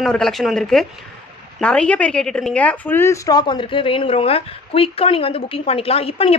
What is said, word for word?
ஒரு கலெக்ஷன் வந்திருக்கு. நிறைய பேர் கேட்டுட்டு இருந்தீங்க. ஃபுல் ஸ்டாக் வந்திருக்கு. வேணுங்கிறவங்க குயிக்காக நீங்கள் வந்து புக்கிங் பண்ணிக்கலாம். இப்போ நீங்கள்